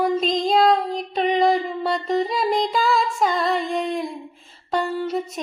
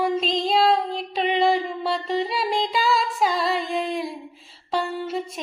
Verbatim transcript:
മുന്തിയായിട്ടുള്ളൊരു മധുരമിതാ ചായയിൽ പങ്കു